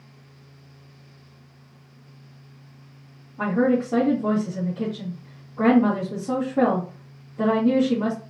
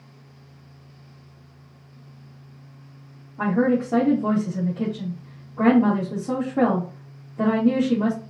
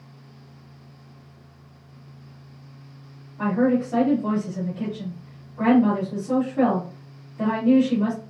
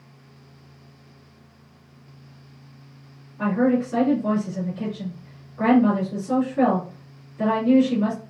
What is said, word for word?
I heard excited voices in the kitchen, grandmother's was so shrill that I knew she must